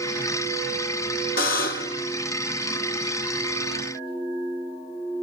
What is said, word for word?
(no speech)